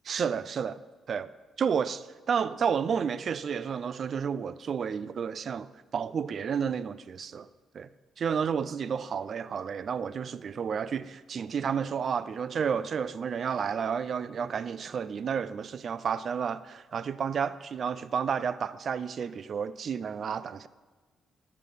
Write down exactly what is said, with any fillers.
是的，是的，对，就我是，但在我的梦里面，确实也是很多时候，就是我作为一个像保护别人的那种角色，对，就很多时候我自己都好累好累，那我就是比如说我要去警惕他们说啊，比如说这有这有什么人要来了，要要要赶紧撤离，那有什么事情要发生了，然后去帮家去，然后去帮大家挡下一些，比如说技能啊，挡下。